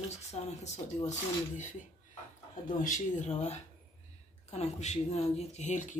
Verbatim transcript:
Muska saana ka soo dhig waa soo nadiifay hadda waan shiidi rabaa kana ku shiidana geedka heelkii